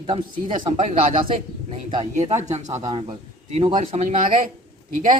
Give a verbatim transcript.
एकदम सीधे संपर्क राजा से नहीं था, ये था जनसाधारण वर्ग। तीनों वर्ग समझ में आ गए, ठीक है।